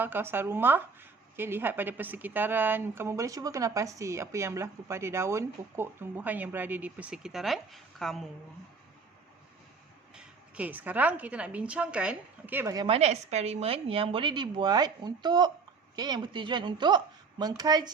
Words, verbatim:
kawasan rumah. Okay, lihat pada persekitaran. Kamu boleh cuba kena pasti apa yang berlaku pada daun, pokok, tumbuhan yang berada di persekitaran kamu. Okay, sekarang kita nak bincangkan okay, bagaimana eksperimen yang boleh dibuat untuk okay, yang bertujuan untuk mengkaji